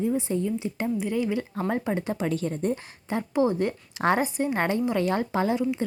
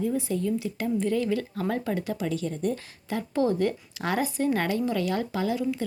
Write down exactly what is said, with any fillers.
பதிவு செய்யும் திட்டம் விரைவில் அமல்படுத்தப்படுகிறது. தற்போது அரசு நடைமுறையால் பலரும்